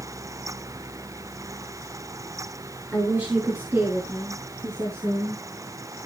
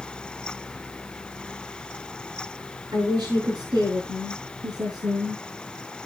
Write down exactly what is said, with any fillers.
I wish you could stay with me, he says soon.